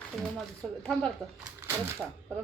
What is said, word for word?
सगळं माझं सगळं थांब बरं परत थांब परत